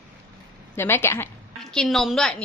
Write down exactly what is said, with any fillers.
เดี๋ยวแม่แกะให้กินนมด้วย